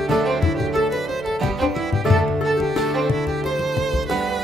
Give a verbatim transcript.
(no speech)